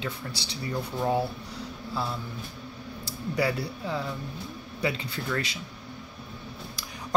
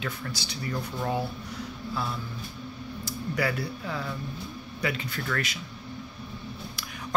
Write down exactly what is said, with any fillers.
difference to the overall um, bed um, bed configuration.